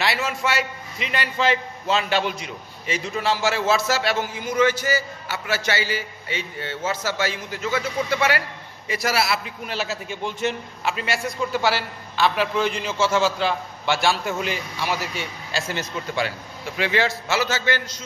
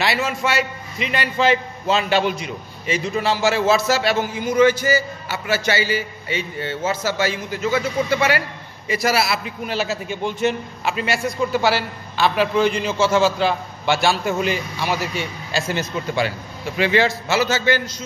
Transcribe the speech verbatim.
Nine one five three nine five one double zero এই দুটো নাম্বারে হোয়াটসঅ্যাপ এবং ইমো রয়েছে। আপনারা চাইলে এই হোয়াটসঅ্যাপ বা ইমোতে যোগাযোগ করতে পারেন। এছাড়া আপনি কোন এলাকা থেকে বলছেন আপনি মেসেজ করতে পারেন, আপনার প্রয়োজনীয় কথাবার্তা বা জানতে হলে আমাদেরকে এস এম এস করতে পারেন। তো প্রিভিয়ার্স ভালো থাকবেন।